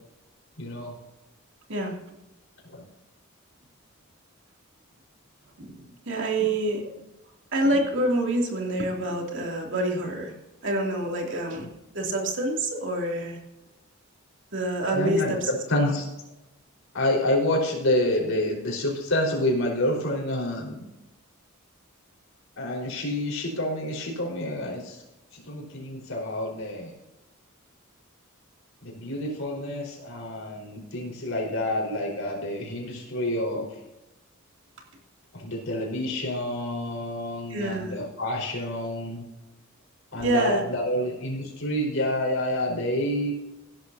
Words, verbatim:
you know. Yeah. Yeah, I I like horror movies when they're about uh, body horror. I don't know, like um, The Substance or The Yeah, Ugly Steps. substance. I I watched the the the substance with my girlfriend, uh, and she she told me she told me uh, she told me things about the the beautifulness and things like that, like uh, the industry of of the television and Yeah, the fashion and that yeah, that whole industry. Yeah, yeah, yeah. They